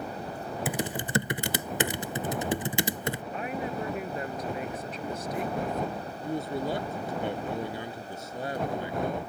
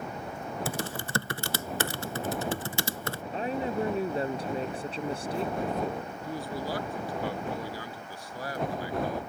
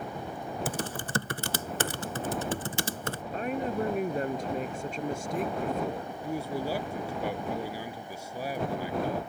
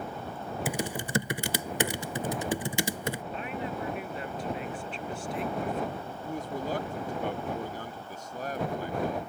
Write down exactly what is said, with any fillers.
I never knew them to make such a mistake before. He was reluctant about going onto the slab when I called.